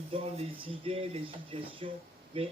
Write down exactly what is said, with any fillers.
dans les idées, les suggestions, mais